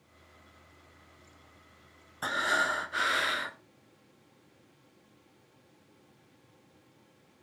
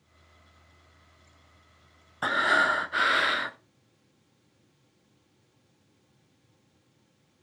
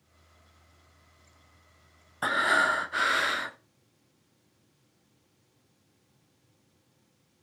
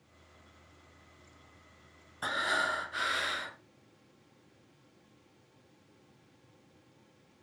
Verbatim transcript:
(no speech)